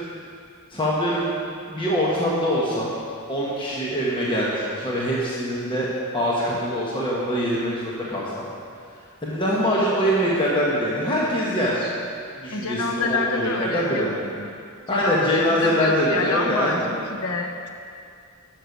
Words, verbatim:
Sadece bir ortamda olsa, on kişi evime gelmiş olsa ve hepsinin de ağız kapalı olsa ve orada yedirmek zorunda kalsam. Yani lahmacun o yemeklerden biri. Herkes yer. Cenazelerde de öyle. Aynen, cenazelerde de öyle.